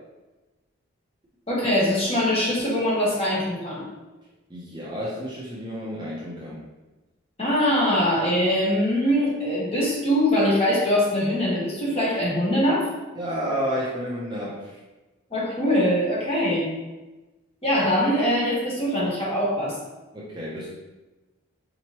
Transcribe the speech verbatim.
Okay, es ist schon mal eine Schüssel, wo man was reintun kann. Ja, es ist eine Schüssel, die man reintun kann. Ah, ähm, äh, bist du, weil ich weiß, du hast eine Hündin, bist du vielleicht ein Hundenapf? Ja, ich bin der Hundenapf. Ah, cool, okay. Ja, dann, äh, jetzt bist du dran. Ich habe auch was. Okay, bist